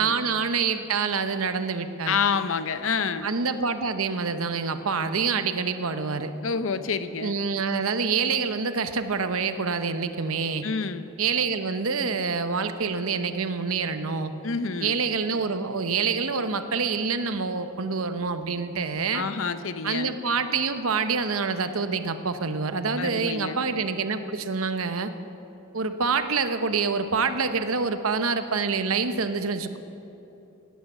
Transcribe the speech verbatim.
நான் ஆணையிட்டால் அது நடந்து விட்டால். ஆமாங்க. அ. அந்த பாட்டும் அதே மாதிரி தாங்க. எங்க அப்பா அதையும் அடிக்கடி பாடுவாரு. ஓஹோ! சரிங்க. ம். அதாவது ஏழைகள் வந்து கஷ்டப்படவே கூடாது என்னைக்குமே. ம். ஏழைகள் வந்து வாழ்க்கையில வந்து என்னைக்குமே முன்னேறணும். ம்ஹ்ம். ஏழைகள்னு ஒரு ஏழைகள்னு ஒரு மக்களே இல்லன்னு நம்ம கொண்டு வரணும் அப்டின்ட்டு, ஆஹா! சரிங்க. அந்த பாட்டையும் பாடி அதுக்கான தத்துவத்த எங்க அப்பா சொல்லுவார். அதாவது எங்க அருமைங்க. அப்பாகிட்ட எனக்கு என்ன பிடிச்சதுன்னாங்க, ஒரு பாட்டுல இருக்கக்கூடிய ஒரு பாட்டுல கிட்டத்தட்ட ஒரு பதினாறு, பதினேழு லைன்ஸ் இருந்துச்சுன்னு வச்சுக்கோ